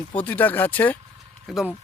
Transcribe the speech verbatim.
প্রতিটা গাছে একদম